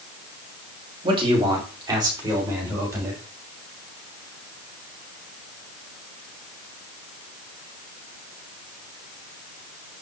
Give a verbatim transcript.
"What do you want?" asked the old man who opened it.